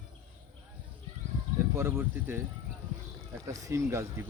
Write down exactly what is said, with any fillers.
এর পরবর্তীতে একটা সিম গাছ দিব।